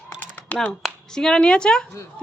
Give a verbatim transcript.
নাও সিঙ্গারা নিয়েছো?